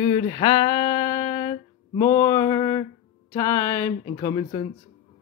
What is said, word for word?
You'd had more time and common sense.